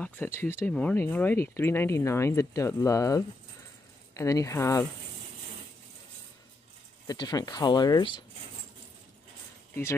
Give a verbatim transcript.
box at Tuesday morning. Alrighty, three ninety-nine, the Love. And then you have the different colors. These are